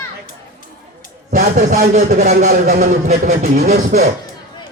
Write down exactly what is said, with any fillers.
శాస్త్ర సాంకేతిక రంగాలకు సంబంధించినటువంటి యునెస్కో